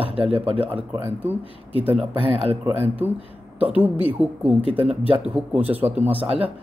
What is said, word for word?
daripada Al-Quran tu, kita nak faham Al-Quran tu, tak tubik hukum, kita nak jatuh hukum sesuatu masalah,